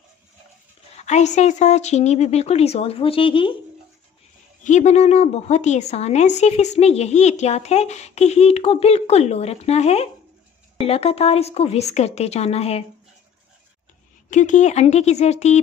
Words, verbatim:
ऐसा ऐसा चीनी भी बिल्कुल डिज़ोल्व हो जाएगी। ये बनाना बहुत ही आसान है, सिर्फ इसमें यही एहतियात है कि हीट को बिल्कुल लो रखना है। लगातार इसको विस्क करते जाना है क्योंकि ये अंडे की ज़रती